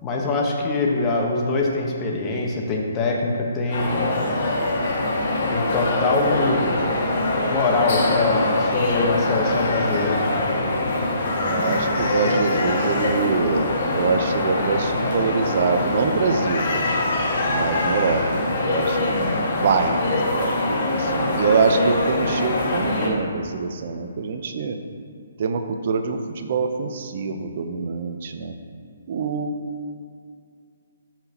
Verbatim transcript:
Mas eu acho que ele, os dois têm experiência, têm técnica, têm, têm total moral para subir na seleção brasileira. Eu acho que o Jorge Jesus, ele, eu acho que ele é bem subvalorizado, não no Brasil, mas na Europa. Eu acho que vai. E eu acho que ele tem um estilo muito na seleção, né? Porque a gente tem uma cultura de um futebol ofensivo, dominante, né? O